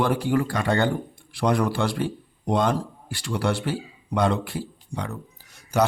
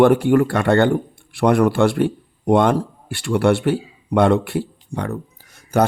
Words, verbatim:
আরও কীগুলো কাটা গেল, সমান সমান কত আসবে ওয়ান ইস্টু কত আসবে বারো কে বারো।